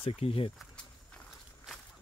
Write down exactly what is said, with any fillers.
สกีเฮด